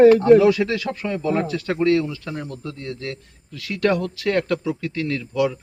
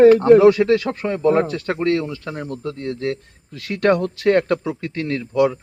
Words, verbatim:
আমরাও সেটাই সবসময় বলার চেষ্টা করি এই অনুষ্ঠানের মধ্য দিয়ে যে কৃষিটা হচ্ছে একটা প্রকৃতি নির্ভর